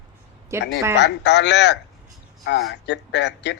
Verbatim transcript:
อันนี้ฝันตอนแรกอ่าเจ็ดแปดเจ็ด